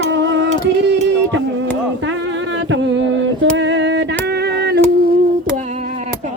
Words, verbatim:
thi trồng ta trồng xuôi đá nu tua có